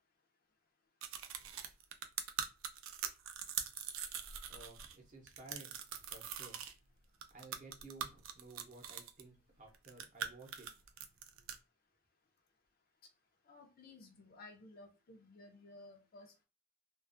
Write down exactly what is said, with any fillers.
Oh, it's inspiring for sure. I'll get you know what I think after I watch it. Oh, please do. I do love to hear your perspective.